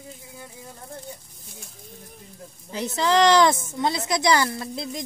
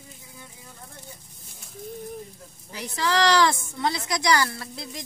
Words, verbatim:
Ay sos, umalis ka dyan. Nagbibideo.